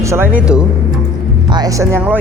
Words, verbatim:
Selain itu, A S N yang loyal